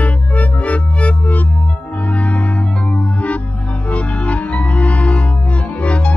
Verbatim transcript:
(no speech)